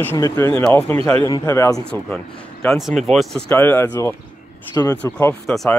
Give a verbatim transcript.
Mitteln in der Hoffnung, mich halt in einen Perversen zu können. Ganze mit Voice to Skull, also Stimme zu Kopf, das heißt